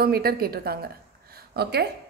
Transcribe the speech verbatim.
Kilometre கேட்டிருக்காங்க. Okay.